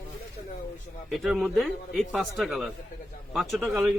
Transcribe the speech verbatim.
এটার মধ্যে এই পাঁচটা কালার, পাঁচটা কালার